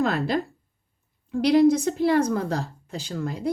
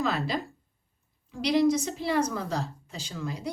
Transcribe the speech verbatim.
vardı. Birincisi plazmada taşınmaydı.